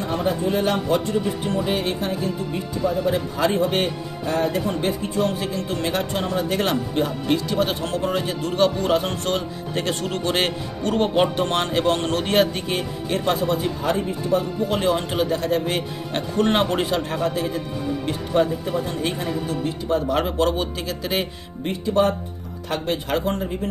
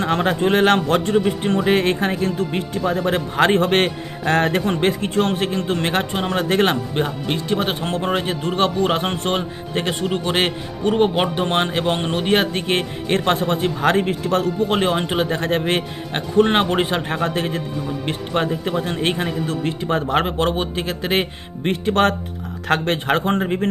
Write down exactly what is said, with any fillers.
আমরা চলে এলাম বজ্র বৃষ্টি মোডে। এখানে কিন্তু বৃষ্টিপাত এবারে ভারী হবে। দেখুন বেশ কিছু অংশে কিন্তু মেঘাচ্ছন্ন আমরা দেখলাম। বৃষ্টিপাতের সম্ভাবনা রয়েছে দুর্গাপুর, আসানসোল থেকে শুরু করে পূর্ব বর্ধমান এবং নদিয়ার দিকে। এর পাশাপাশি ভারী বৃষ্টিপাত উপকূলীয় অঞ্চলে দেখা যাবে। খুলনা, বরিশাল, ঢাকার দিকে যে বৃষ্টিপাত দেখতে পাচ্ছেন, এইখানে কিন্তু বৃষ্টিপাত বাড়বে। পরবর্তী ক্ষেত্রে বৃষ্টিপাত থাকবে ঝাড়খণ্ডের বিভিন্ন